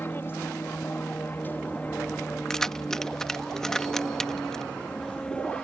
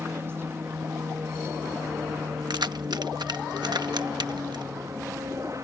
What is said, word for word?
(no speech)